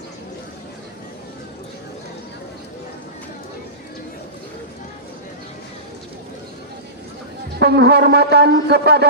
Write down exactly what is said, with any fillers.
Penghormatan kepada